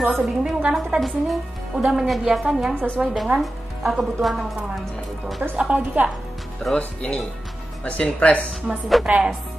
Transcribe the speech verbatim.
Nggak usah bingung-bingung karena kita di sini udah menyediakan yang sesuai dengan uh, kebutuhan teman-teman seperti itu. Terus apalagi Kak? Terus ini mesin press. Mesin press.